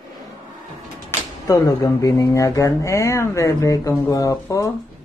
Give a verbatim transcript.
Tulog ang bininyagan eh, ang bebe kong gwapo.